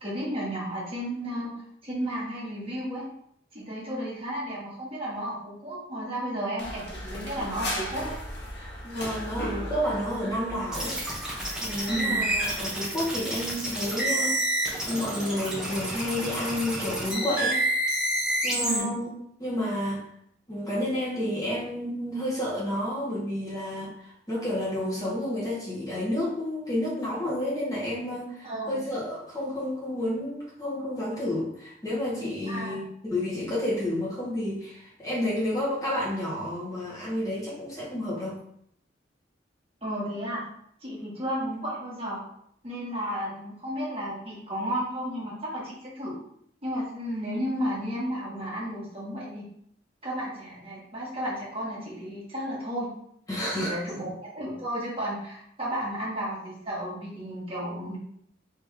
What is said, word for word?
cái bếp nhỏ nhỏ ở trên, ơ, trên mạng hay review ấy, chị thấy chỗ đấy khá là đẹp mà không biết là nó ở Phú Quốc. Ngoài ra bây giờ em em chỉ mới biết là nó ở Phú Quốc. Ờ, nó ở cơ bản nó ở Nam Đảo. Nhưng mà ở Phú Quốc thì em thấy uh, mọi người thường hay đi ăn kiểu bún quậy. Nhưng, ừ. nhưng mà cá nhân em thì em hơi sợ nó, bởi vì là nó kiểu là đồ sống rồi người ta chỉ ấy nước cái nước nóng vào ấy, nên là em ờ. hơi sợ, không không không muốn không không dám thử. Nếu mà chị à. thử thì chị có thể thử, mà không thì em thấy nếu có các bạn nhỏ mà ăn cái đấy chắc cũng sẽ không hợp đâu. Ờ thế à, chị thì chưa ăn bún quậy bao giờ nên là không biết là vị có ngon không, nhưng mà chắc là chị sẽ thử. Nhưng mà nếu như mà đi ăn bảo mà ăn đồ sống vậy thì các bạn trẻ này, các bạn trẻ con nhà chị thì chắc là thôi, chỉ là thử thử thôi, chứ còn các bạn mà ăn vào thì sợ bị kiểu